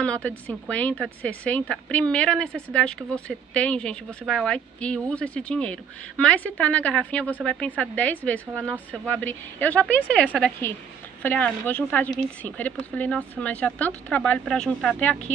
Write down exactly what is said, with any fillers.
nota de cinquenta, de sessenta, primeira necessidade que você tem, gente, você vai lá e usa esse dinheiro. Mas se tá na garrafinha, você vai pensar dez vezes, falar, nossa, eu vou abrir... Eu já pensei essa daqui. Falei, ah, não vou juntar de vinte e cinco. Aí depois falei, nossa, mas já tanto trabalho pra juntar até aqui.